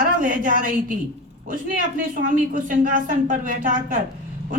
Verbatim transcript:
वह जा रही थी। उसने अपने स्वामी को सिंहासन पर बैठाकर